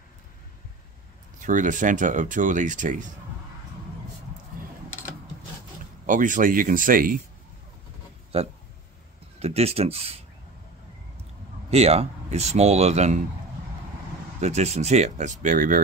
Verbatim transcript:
through the center of two of these teeth. Obviously you can see that the distance here is smaller than the distance here. That's very, very